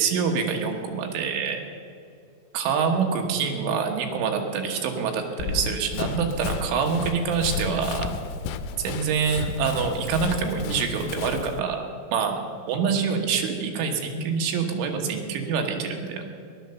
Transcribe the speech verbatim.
月曜日がよんコマで、火木金はにコマだったりいちコマだったりするし、なんだったら火木に関しては全然あの行かなくてもいい授業ではあるから、まあ同じように週にかい全休にしようと思えば全休にはできるんだよ。